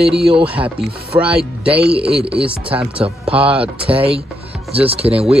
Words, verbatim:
Video. Happy Friday. It is time to party. Just kidding. We